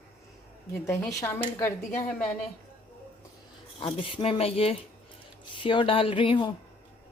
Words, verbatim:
ये दही शामिल कर दिया है मैंने। अब इसमें मैं ये सेव डाल रही हूँ।